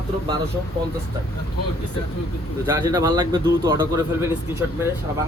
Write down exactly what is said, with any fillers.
মাত্র বারোশো পঞ্চাশ টাকা। যার যেটা ভালো লাগবে দ্রুত অর্ডার করে ফেলবেন, স্ক্রিনশট মেরে সারা